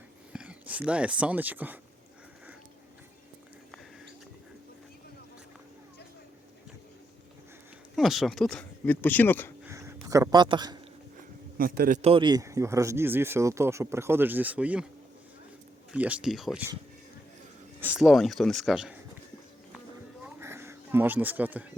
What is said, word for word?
Сідає сонечко. Ну що, тут відпочинок в Карпатах, на території і в Гражді звівся до того, що приходиш зі своїм, п'єш такий хочеш. Слова ніхто не скаже. Можна сказати.